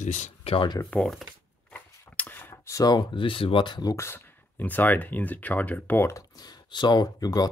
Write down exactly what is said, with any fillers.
this charger port. So this is what looks inside in the charger port. So you got